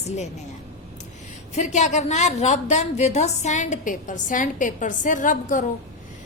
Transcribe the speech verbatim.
लेने हैं। फिर क्या करना है, रब them with a sand paper, sand paper से रब करो।